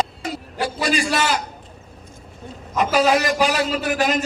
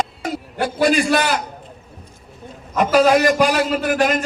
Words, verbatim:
एकोणीस ला आता झालेले पालकमंत्री धनंजय